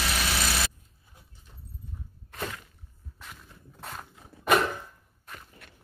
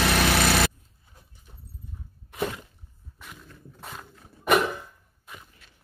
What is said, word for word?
(no speech)